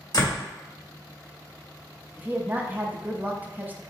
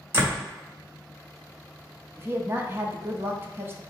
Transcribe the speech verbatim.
If he had not had the good luck to catch the